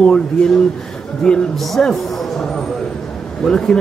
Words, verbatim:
ديال ديال بزاف ولكن